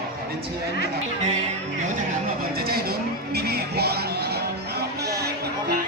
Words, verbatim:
เป็นเชื้อนะครับเดี๋ยวจะถามว่าจะใช่โดนมินิพอ